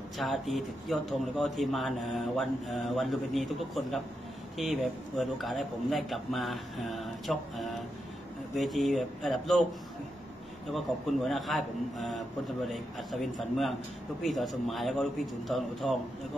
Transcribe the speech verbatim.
ชาตรียอดธงแล้วก็ทีมงานวันวันลุมพินีทุกๆคนครับที่แบบเปิดโอกาสให้ผมได้กลับมาชกเวทีแบบระดับโลกแล้วก็ขอบคุณหัวหน้าค่ายผมพลตำรวจเอกอัศวิน ฝันเมืองลูกพี่ต่อสมหมายแล้วก็ลูกพี่สุนทร อู่ทองแล้วก็